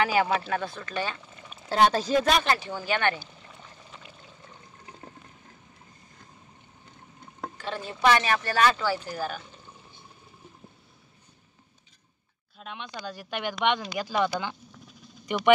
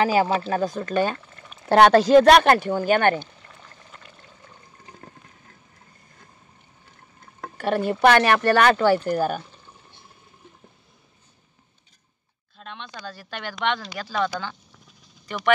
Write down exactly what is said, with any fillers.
आणि या मटणाला सुटलं या तर आता हे झाकण ठेवून घेणार आहे कारण हे पाणी आपल्याला आटवायचंय जरा खडा मसाला जे तव्यात भाजून घेतला होता ना तो